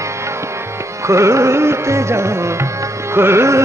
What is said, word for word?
खुलते जाओ खुल